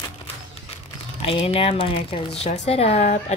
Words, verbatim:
Ayan na mga ka-Diyos, sarap. At